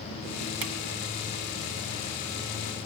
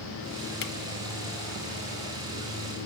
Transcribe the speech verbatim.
(no speech)